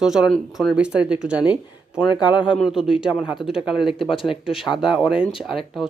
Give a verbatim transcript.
তো চলুন ফোনের বিস্তারিত একটু জানি। ফোনের কালার হয় মূলত দুইটা, আমার হাতে দুইটা কালার দেখতে পাচ্ছেন, একটা সাদা অরেঞ্জ আর একটা